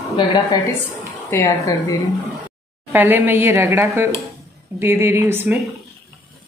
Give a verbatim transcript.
रगड़ा पैटिस तैयार कर दे रही हूँ। पहले मैं ये रगड़ा को दे दे रही हूँ उसमें।